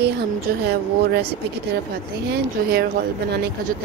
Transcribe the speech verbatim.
हम जो है वो रेसिपी की तरफ आते हैं, जो हेयर ऑयल बनाने का जो